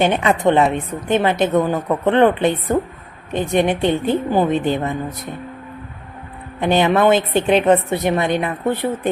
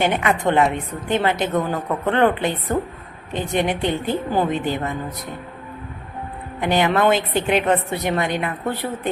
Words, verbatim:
તેને આથો લાવીશું. તે માટે ઘઉંનો કોકરો લોટ લઈશું કે જેને તેલથી મોવી દેવાનો છે. અને આમાં હું એક સિક્રેટ વસ્તુ જે મારી નાખું છું તે